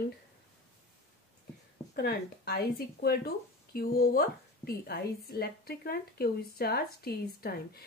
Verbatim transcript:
current I is equal to Q over T. I is electric current, Q is charge, T is time.